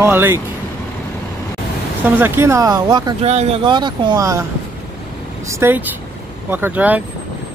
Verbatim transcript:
Ó, Lake. Estamos aqui na Walker Drive agora com a State Walker Drive.